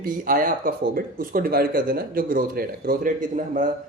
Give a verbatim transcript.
P आया आपका फोबिट, उसको डिवाइड कर देना जो ग्रोथ रेट है। ग्रोथ रेट कितना हमारा